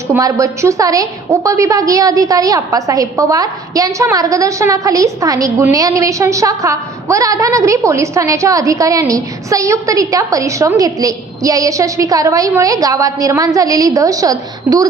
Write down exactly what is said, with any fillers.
कुमार बच्चू सारे, उपविभागीय अधिकारी आप्पासाहेब पवार यांच्या मार्गदर्शनाखाली स्थानिक गुन्हे अन्वेषण शाखा व राधानगरी पोलीस ठाण्याच्या अधिकाऱ्यांनी संयुक्तरित्या परिश्रम घेतले। या यशस्वी कारवाईमुळे गावात निर्माण झालेली दहशत दूर